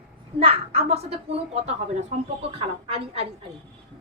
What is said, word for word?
না, আমার সাথে কোনো কথা হবে না, সম্পর্ক খারাপ। আরি আরি আরি